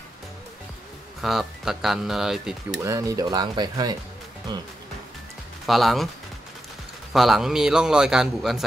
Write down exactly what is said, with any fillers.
คราบตะกันอะไรติดอยู่นะอันนี้เดี๋ยวล้างไปให้ฝาหลังฝาหลังมีร่องรอยการบุกัน